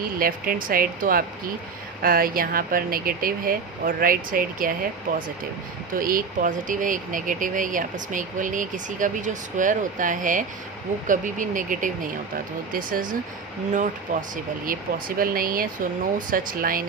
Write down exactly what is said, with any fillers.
Left hand side तो आपकी यहाँ पर नेगेटिव है और राइट साइड क्या है, पॉजिटिव। तो एक पॉजिटिव है एक नेगेटिव है, ये आपस में इक्वल नहीं है। किसी का भी जो स्क्वायर होता है वो कभी भी नेगेटिव नहीं होता, तो दिस इज़ नॉट पॉसिबल, ये पॉसिबल नहीं है। सो नो सच लाइन